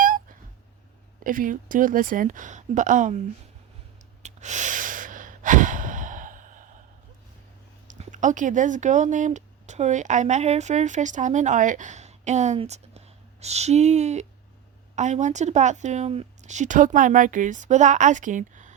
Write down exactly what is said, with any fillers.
if you do listen. But um okay, this girl named Tori, I met her for the first time in art, and she I went to the bathroom. She took my markers without asking.